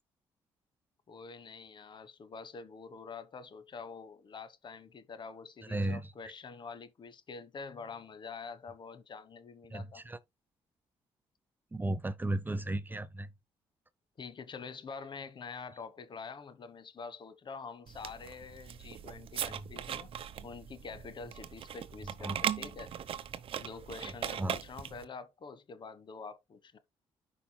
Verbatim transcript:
कोई नहीं यार, सुबह से बोर हो रहा था, सोचा वो लास्ट टाइम की तरह वो अरे, सीरीज ऑफ क्वेश्चन वाली क्विज खेलते हैं। बड़ा मजा आया था, बहुत जानने भी मिला था। अच्छा। वो बात तो बिल्कुल सही किया आपने। ठीक है चलो, इस बार मैं एक नया टॉपिक लाया हूँ। मतलब मैं इस बार सोच रहा हूँ हम सारे जी ट्वेंटी कंट्रीज हैं उनकी कैपिटल सिटीज पे क्विज करते हैं, ठीक है। दो क्वेश्चन मैं हाँ। पूछ रहा हूँ पहले आपको, उसके बाद दो आप पूछना।